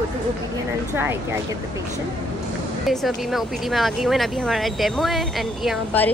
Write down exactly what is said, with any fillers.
Go to O P D and I'll try. I'll get the patient. Okay, so अभी मैं O P D में आ गई हूँ and अभी हमारा डेमो है and यहाँ बारिश